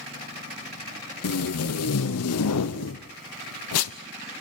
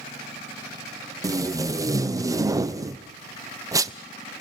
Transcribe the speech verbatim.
(no speech)